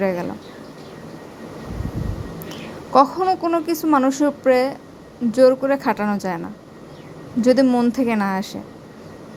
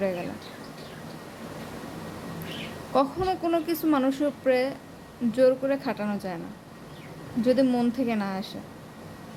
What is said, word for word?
হয়ে গেল। কখনো কোনো কিছু মানুষের উপরে জোর করে খাটানো যায় না যদি মন থেকে না আসে।